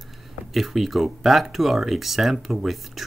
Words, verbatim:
If we go back to our example with